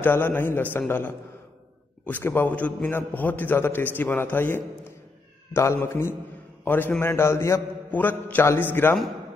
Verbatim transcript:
डाला, ना ही लहसुन डाला। उसके बावजूद भी ना बहुत ही ज़्यादा टेस्टी बना था ये दाल मखनी। और इसमें मैंने डाल दिया पूरा चालीस ग्राम